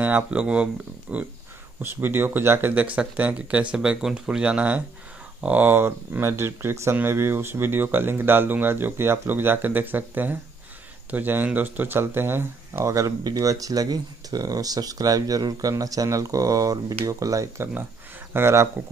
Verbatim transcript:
आप लोग वो उस वीडियो को जाकर देख सकते हैं कि कैसे बैकुंठपुर जाना है, और मैं डिस्क्रिप्शन में भी उस वीडियो का लिंक डाल दूंगा जो कि आप लोग जाकर देख सकते हैं। तो जय हिंद दोस्तों, चलते हैं। और अगर वीडियो अच्छी लगी तो सब्सक्राइब ज़रूर करना चैनल को और वीडियो को लाइक करना। अगर आपको